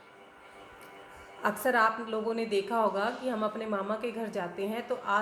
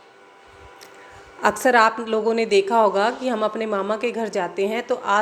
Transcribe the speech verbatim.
अक्सर आप लोगों ने देखा होगा कि हम अपने मामा के घर जाते हैं तो